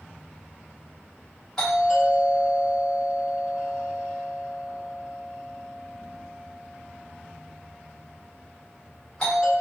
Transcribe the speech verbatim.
(no speech)